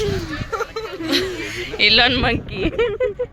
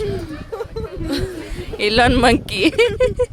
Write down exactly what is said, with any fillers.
Elon monkey.